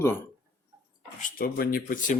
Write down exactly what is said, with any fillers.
чтобы не потемнело.